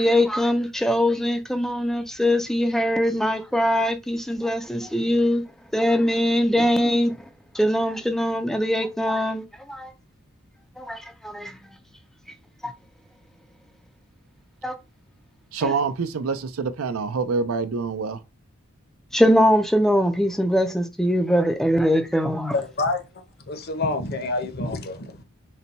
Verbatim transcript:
Yakam Chosen, come on up, sis. He heard my cry. Peace and blessings to you. That man, Dane. Shalom, shalom, Eliakim. Shalom, peace and blessings to the panel. Hope everybody doing well. Shalom, shalom, peace and blessings to you, brother Eliakim. What's shalom, King? How you doing, bro?